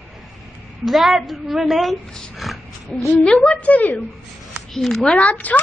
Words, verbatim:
That remains. He knew what to do. He went on top.